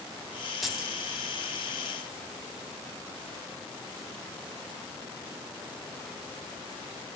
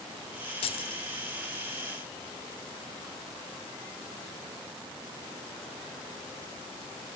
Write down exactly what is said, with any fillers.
(no speech)